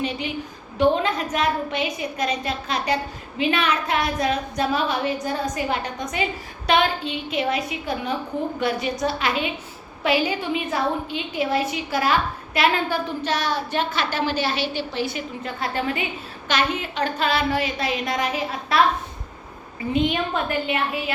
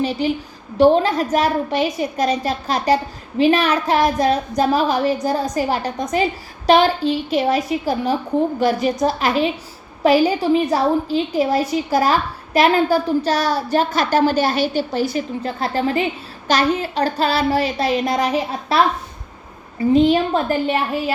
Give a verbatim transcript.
योजनेतील दोन हजार रुपये शेतकऱ्यांच्या खात्यात विना अडथळा ज जमा व्हावे जर असे वाटत असेल तर ई के वाय सी करणं खूप गरजेचं आहे। पहिले तुम्ही जाऊन ई के वाय सी करा, त्यानंतर तुमच्या ज्या खात्यामध्ये आहे ते पैसे तुमच्या खात्यामध्ये काही अडथळा न येता येणार आहे। आता नियम बदलले आहे।